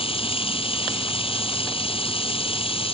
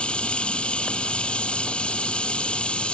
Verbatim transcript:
(no speech)